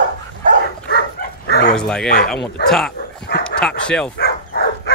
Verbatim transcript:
Boy's like, hey, I want the top, top shelf.